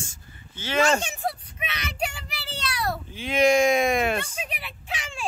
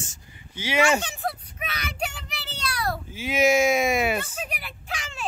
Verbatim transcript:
Yes. Like and subscribe to the video. Yes. Don't forget to comment.